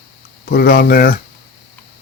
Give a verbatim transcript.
Put it on there.